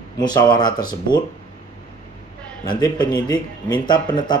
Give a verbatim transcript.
musyawarah tersebut, nanti penyidik minta penetapan